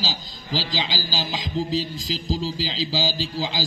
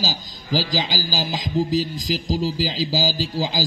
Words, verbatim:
waj'alna mahbubin fi qulubi ibadik wa